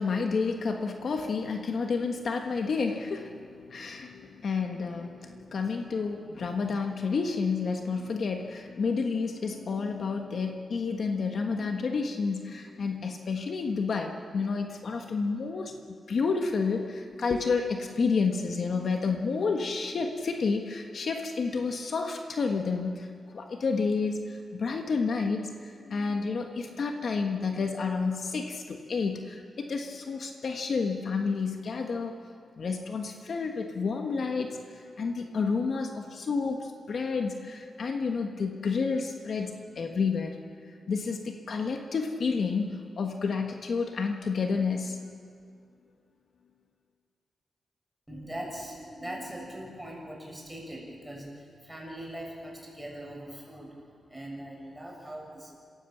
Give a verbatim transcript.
my daily cup of coffee, I cannot even start my day. And uh, coming to Ramadan traditions, let's not forget, Middle East is all about their Eid and their Ramadan traditions, and especially in Dubai, you know, it's one of the most beautiful cultural experiences. You know, where the whole shift city shifts into a softer rhythm, quieter days, brighter nights, and you know, iftar time that is around six to eight. It is so special. Families gather, restaurants filled with warm lights, and the aromas of soups, breads, and you know, the grill spreads everywhere. This is the collective feeling of gratitude and togetherness. That's that's a true point what you stated, because family life comes together over food, and I love how this